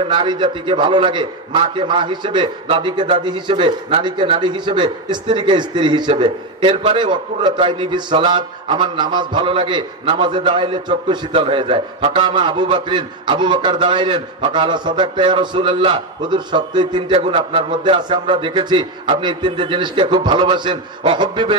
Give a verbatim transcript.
নারী জাতিকে ভালো লাগে, মাকে মা হিসেবে, দাদিকে দাদি হিসেবে, নারীকে নারী হিসেবে, স্ত্রীকে স্ত্রী হিসেবে। এরপরে আমার নামাজ ভালো লাগে, নামাজে দাঁড়াইলে চক্ষু শীতল হয়ে যায়। ফাকামা আবু বকরিন, আবু বকর দাঁড়াইলেন। ফাকালা সাদাকতা ইয়া রাসূলুল্লাহ, হুজুর সত্যই তিনটা গুণ আপনার মধ্যে আছে, আমরা দেখেছি আপনি এই তিনটে জিনিসকে খুব ভালোবাসেন।